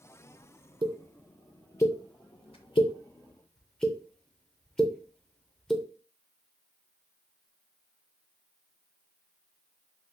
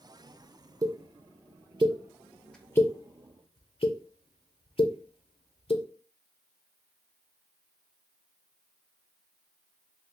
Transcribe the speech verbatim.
(no speech)